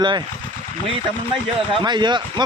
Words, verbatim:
เลยมีแต่มันไม่เยอะครับไม่เยอะ